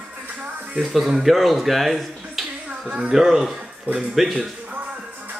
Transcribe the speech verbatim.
This is for some girls, guys. For some girls. For them bitches.